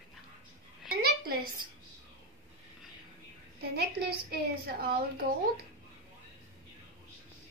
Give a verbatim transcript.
The necklace. The necklace is all gold.